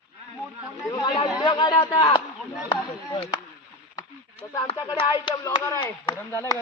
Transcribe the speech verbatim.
Video काढा आता. तसं आमच्याकडे आयटम ब्लॉगर आहे. गरम झालं.